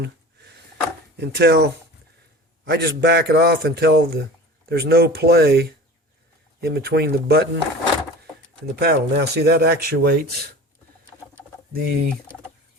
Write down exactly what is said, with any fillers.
until I just back it off until the there's no play in between the button and the paddle. Now see, that actuates the